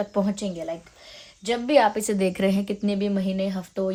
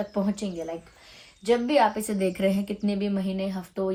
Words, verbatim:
पहुंचेंगे। लाइक जब भी आप इसे देख रहे हैं, कितने भी महीने, हफ्तों